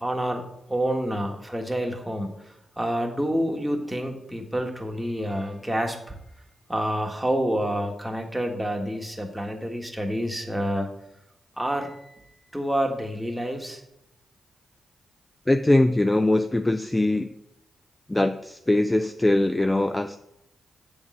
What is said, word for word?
on our own uh, fragile home. Uh, do you think people truly uh, grasp uh, how uh, connected uh, these uh, planetary studies uh, are to our daily lives? I think, you know, most people see that space is still, you know, as